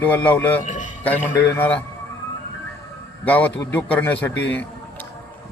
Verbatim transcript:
लावलं. काय मंडळी येणारा गावात उद्योग करण्यासाठी